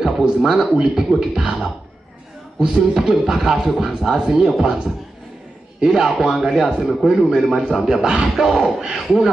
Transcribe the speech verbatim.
Kapozi maana ulipigwa kitaalamu. Usimpige mpaka afe kwanza, azimie kwanza. Ili akuangalia aseme kweli umenimaliza, ambia bado una